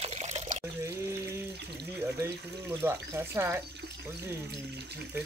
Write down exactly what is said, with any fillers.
Tôi thấy chị đi ở đây cũng một đoạn khá xa ấy. Có gì thì chị tới